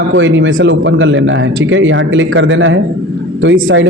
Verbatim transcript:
आपको animation open कर लेना है, ठीक है। यहाँ क्लिक कर देना है तो इस साइड